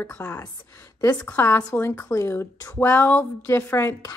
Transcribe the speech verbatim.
class. This class will include twelve different